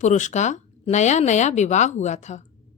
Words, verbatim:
पुरुष का नया नया विवाह हुआ था।